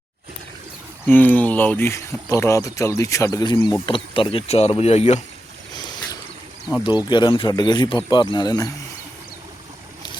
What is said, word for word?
ਲਓ ਜੀ, ਆਪਾਂ ਰਾਤ ਚਲਦੀ ਛੱਡ ਗਏ ਸੀ ਮੋਟਰ, ਤੜਕੇ ਚਾਰ ਵਜੇ ਆਈ ਆ। ਆ ਦੋ ਕਿਆਰਿਆਂ ਨੂੰ ਛੱਡ ਗਏ ਸੀ ਭਰਨੇ ਵਾਲੇ ਨੇ।